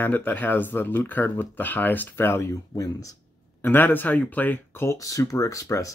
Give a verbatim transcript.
bandit that has the loot card with the highest value wins. And that is how you play Colt Super Express.